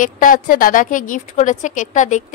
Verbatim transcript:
কেকটা হচ্ছে দাদাকে গিফট করেছে। কেকটা দেখতে